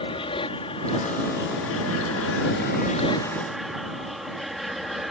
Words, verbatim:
(no speech)